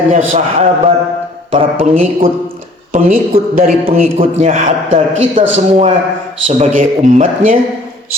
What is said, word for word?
sahabat, para pengikut pengikut dari pengikutnya, hatta kita semua sebagai umatnya,